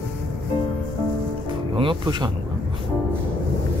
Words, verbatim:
영역 표시하는 거야?